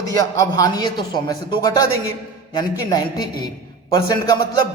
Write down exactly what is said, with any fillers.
दिया, अब हानि है तो सौ में से दो घटा देंगे, यानी कि अट्ठानवे परसेंट का मतलब